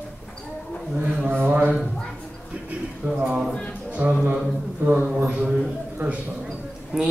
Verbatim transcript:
Me and my wife uh, tell the Lord worship Krishna.